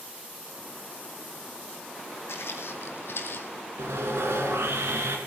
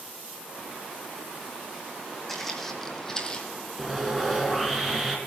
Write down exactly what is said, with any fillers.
(no speech)